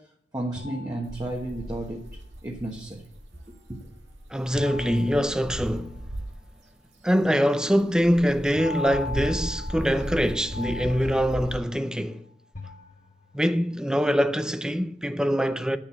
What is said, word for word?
functioning and thriving without it if necessary. Absolutely, you are so true. And I also think a day like this could encourage the environmental thinking. With no electricity, people might